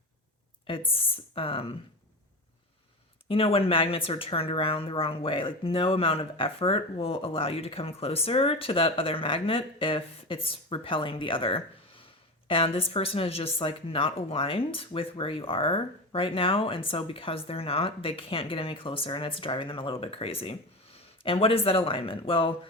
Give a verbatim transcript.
It's, um, you know, when magnets are turned around the wrong way, like no amount of effort will allow you to come closer to that other magnet if it's repelling the other. And this person is just like not aligned with where you are right now. And so because they're not, they can't get any closer, and it's driving them a little bit crazy. And what is that alignment? Well,